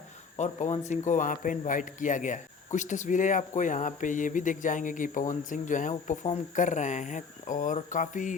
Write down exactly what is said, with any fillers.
और पवन सिंह को वहाँ पे इनवाइट किया गया। कुछ तस्वीरें आपको यहाँ पे ये भी दिख जाएंगे कि पवन सिंह जो हैं वो परफॉर्म कर रहे हैं और काफ़ी